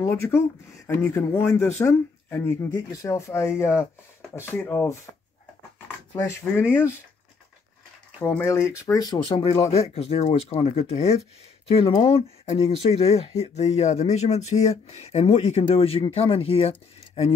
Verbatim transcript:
logical, and you can wind this in and you can get yourself a, uh, a set of flash verniers from AliExpress or somebody like that, because they're always kind of good to have. Turn them on and you can see the, the, uh, the measurements here, and what you can do is you can come in here and you